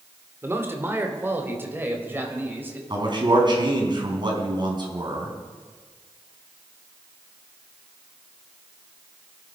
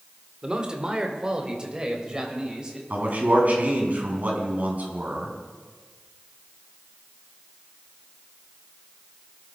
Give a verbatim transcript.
The most admired quality today of the Japanese is how much you are changed from what you once were.